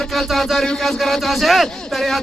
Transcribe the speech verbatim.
कालचा आजार विकास करायचा असेल तर